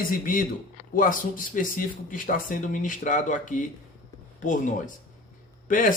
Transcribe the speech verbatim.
exibido o assunto específico que está sendo ministrado aqui por nós. Peço